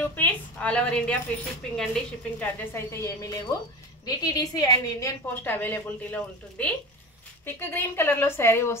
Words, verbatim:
Rupees all over India free shipping అండి. Shipping charges అయితే ఏమీ లేవు. డిటిడిసి అండ్ ఇండియన్ పోస్ట్ అవైలబిలిటీలో ఉంటుంది. థిక్ గ్రీన్ కలర్లో శారీ